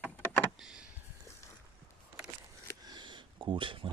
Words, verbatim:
Gut, man